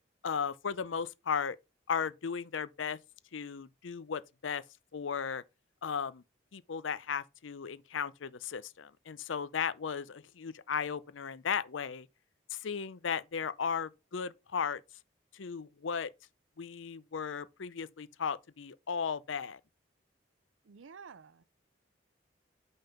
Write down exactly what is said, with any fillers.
uh, for the most part, are doing their best to do what's best for um, people that have to encounter the system. And so that was a huge eye opener in that way, seeing that there are good parts to what we were previously taught to be all bad. Yeah.